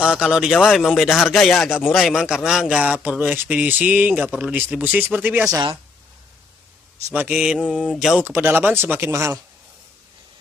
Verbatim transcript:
uh, kalau di Jawa memang beda harga ya, agak murah emang karena nggak perlu ekspedisi, nggak perlu distribusi seperti biasa. Semakin jauh ke pedalaman semakin mahal.